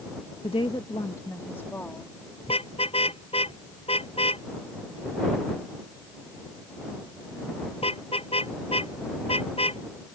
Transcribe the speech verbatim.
The day that blunt meadows fall.